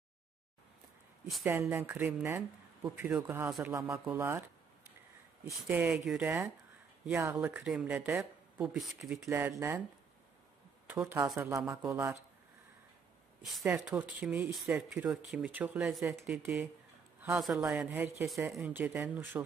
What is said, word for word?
İstənilən kremlə bu piroqu hazırlamaq olar. İstəyə görə yağlı kremlə də bu biskvitlərlə tort hazırlamaq olar. İstər tort kimi, istər piroq kimi çox ləzzətlidir. Hazırlayan hər kəsə öncədən nuş olsun.